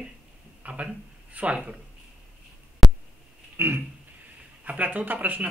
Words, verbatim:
आपण सॉल्व्ह करू. आपला चौथा प्रश्न